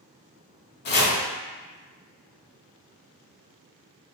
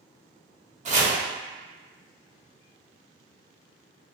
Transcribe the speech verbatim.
(no speech)